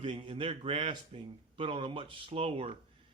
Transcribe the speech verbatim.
and they're grasping, but on a much slower